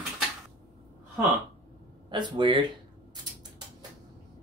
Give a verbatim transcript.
Huh. That's weird.